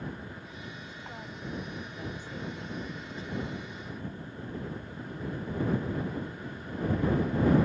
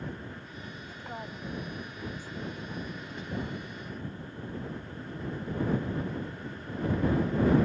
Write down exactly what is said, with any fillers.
Sorry that I make noise every now and then.